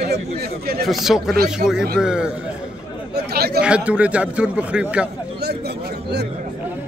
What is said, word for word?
في السوق الاسبوعي بحد ولاد عبدون بخريبكه.